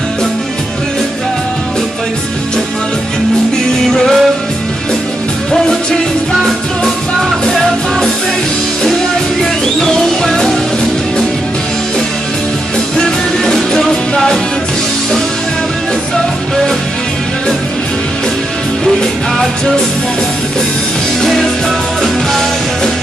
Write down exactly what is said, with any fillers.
Check my look in the mirror. All the change my clothes, I have my face, and I get nowhere. Living in a dump like this, I'm having a somewhere feeling. Baby, I just want to be. Can't start a fire.